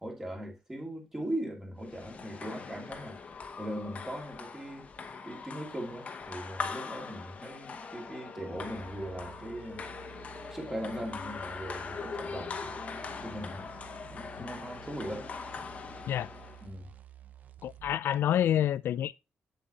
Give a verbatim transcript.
hỗ trợ hay thiếu chuối rồi mình hỗ trợ thì tôi cảm thấy là rồi mình có cái cái cái tiếng nói chung đó, thì lúc đó mình thấy cái cái chạy bộ mình vừa là cái sức khỏe bản thân vừa là thì mình nó thú vị lắm. Dạ. Ừ. Cũng anh, anh nói tự nhiên